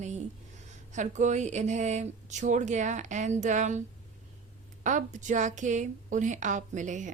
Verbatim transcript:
नहीं, हर कोई इन्हें छोड़ गया एंड um, अब जाके उन्हें आप मिले हैं।